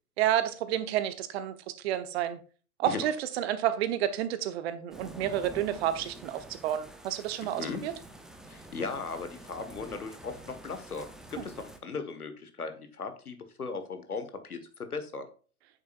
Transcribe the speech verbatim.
Ja, das Problem kenne ich, das kann frustrierend sein. Oft Ja. hilft es dann einfach, weniger Tinte zu verwenden und mehrere dünne Farbschichten aufzubauen. Hast du das schon mal Mhm. ausprobiert? Ja, aber die Farben wurden dadurch oft noch blasser. Gibt Hm. es noch andere Möglichkeiten, die Farbtiefe auf dem Braupapier zu verbessern?